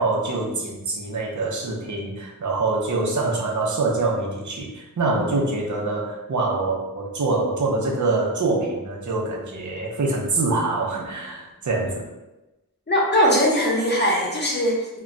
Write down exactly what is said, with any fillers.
然后就剪辑那个视频，然后就上传到社交媒体去。那我就觉得呢，哇，我我做我做的这个作品呢，就感觉非常自豪，这样子。那那我觉得你很厉害，就是